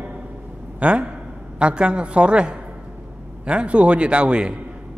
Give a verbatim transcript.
ha akan soreh ha suruh je takwil